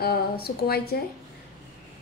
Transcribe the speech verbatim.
सुकवायचे आहे.